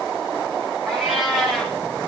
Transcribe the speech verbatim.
(no speech)